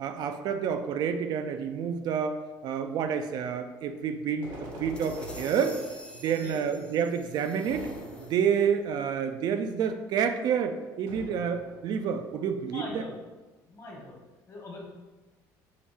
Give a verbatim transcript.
uh, after the operate it and remove the uh, what I say uh, every bit bit of hair, then uh, they have examined it. They uh, there is the cat hair in it uh, liver. Could you believe My that? God, my God. Uh,